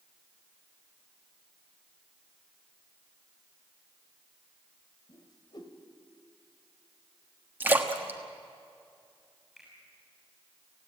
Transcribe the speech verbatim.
(no speech)